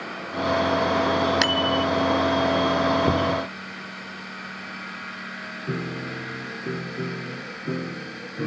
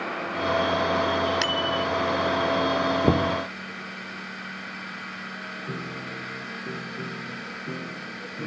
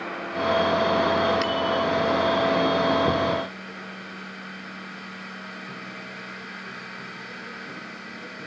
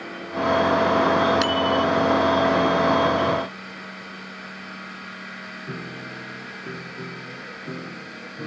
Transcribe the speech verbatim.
(no speech)